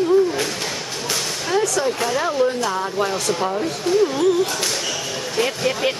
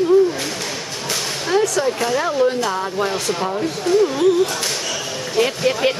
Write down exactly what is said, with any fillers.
Mm. That's okay, they'll learn the hard way, I suppose. Mm. Yep, yep, yep.